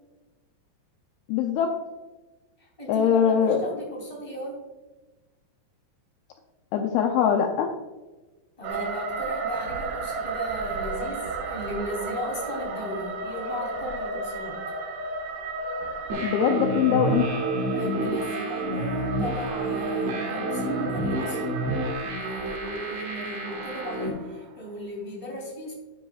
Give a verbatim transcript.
بالظبط. انتي ما جربتيش آه، تاخدي كورسات اي اي؟ بصراحة لأ. طب انا بقترح بقى عليكي كورس كده لذيذ اللي منزلاه اصلا الدولة، له بعض ثمان كورسات. بجد؟ ده فين ده وامتى؟ منزلاه الدولة تبع آه، مهندس معماري اسمه آه، اللي كاتب عليه واللي بيدرس فيه